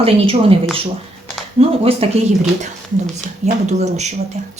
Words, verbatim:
але нічого не вийшло. Ну, ось такий гібрид, друзі, я буду вирощувати.